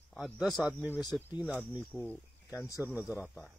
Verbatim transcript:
आज दस आदमी में से तीन आदमी को कैंसर नजर आता है।